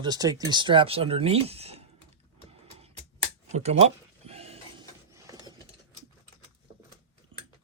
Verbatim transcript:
I'll just take these straps underneath, hook them up.